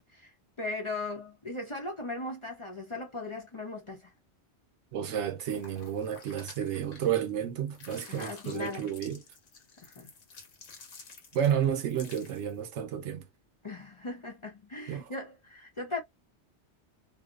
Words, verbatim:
Pero dice, solo comer mostaza, o sea, solo podrías comer mostaza. O sea, sin ninguna clase de otro alimento, básicamente Nada, sin tendría que nada. vivir. Ajá. Bueno, aún así lo intentaría, no es tanto tiempo. Yo, No. yo